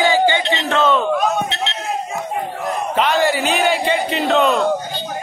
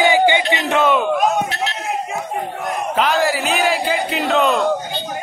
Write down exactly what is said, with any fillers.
கேட்கின்றோம். காவிரி நீரை கேட்கின்றோம்.